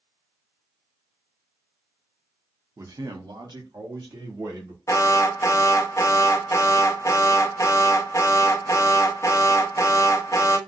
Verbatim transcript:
With him, logic always gave way.